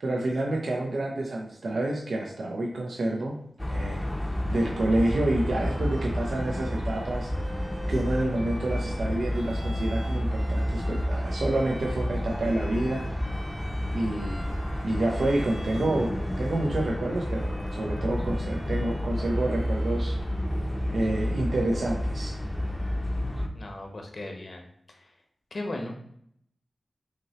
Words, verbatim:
pero al final me quedaron grandes amistades que hasta hoy conservo eh, del colegio, y ya después de que pasan esas etapas que uno en el momento las está viviendo y las considera como importantes, pues nada, solamente fue una etapa de la vida y, y ya fue. Y con, tengo, tengo muchos recuerdos, pero sobre todo conservo, tengo, conservo recuerdos eh, interesantes. No, pues qué bien. Qué bueno.